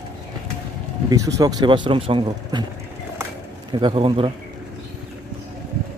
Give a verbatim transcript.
বিশু শখ সেবাশ্রম সংঘ। দেখো বন্ধুরা,